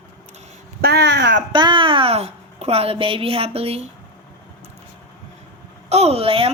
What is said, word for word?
Bah, bah, cried the baby happily. Oh, lamb,